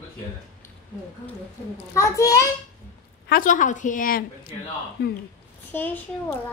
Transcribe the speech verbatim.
甜的。好甜。他说好甜。甜哦。嗯。甜死我了。